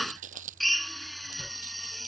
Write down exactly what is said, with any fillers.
(no speech)